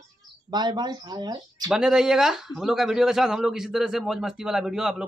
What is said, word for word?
Bye bye, हाय हाय। बने रहिएगा हम लोग का वीडियो के साथ। हम लोग इसी तरह से मौज मस्ती वाला वीडियो आप लोग